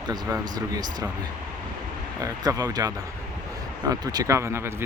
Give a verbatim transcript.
Pokazywałem z drugiej strony kawał dziada. A tu ciekawe, nawet